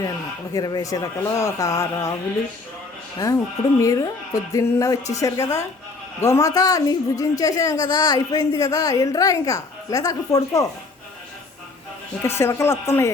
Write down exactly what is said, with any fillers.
ఒక ఇరవై చిలకలు ఒక ఆరు ఆవులు. ఇప్పుడు మీరు పొద్దున్న వచ్చేసారు కదా, గోమాత నీకు భుజించేసాం కదా, అయిపోయింది కదా, వెళ్ళరా ఇంకా, లేదా అక్కడ పడుకో, ఇంకా చిలకలు వస్తున్నాయి.